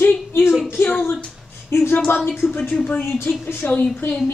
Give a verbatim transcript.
You, you kill the, you jump on the Koopa Troopa, you take the shell, you put it in